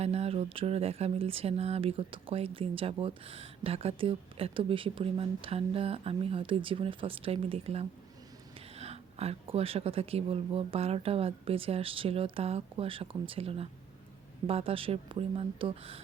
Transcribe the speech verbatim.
না, রৌদ্রেরও দেখা মিলছে না। বিগত কয়েকদিন যাবৎ ঢাকাতেও এত বেশি পরিমাণ ঠান্ডা আমি হয়তো জীবনে ফার্স্ট টাইমই দেখলাম। আর কুয়াশার কথা কি বলবো, বারোটা বেজে আসছিল তা কুয়াশা কমছিল না। বাতাসের পরিমাণ তো